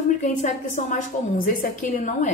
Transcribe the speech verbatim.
Os mecanismos que são mais comuns, esse aqui ele não é.